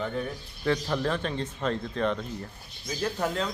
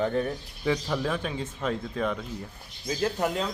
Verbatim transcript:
ਆ ਗਏ ਤੇ ਥੱਲਿਆਂ ਚੰਗੀ ਸਫਾਈ ਤੇ ਤਿਆਰ ਹੋਈ ਆ ਵੀਰ ਜੀ। ਥੱਲਿਆਂ